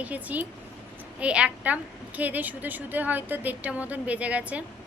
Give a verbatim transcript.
এসেছি এই একটা খেয়ে দিয়ে শুতে শুতে হয়তো দেড়টা মতন বেজে গেছে।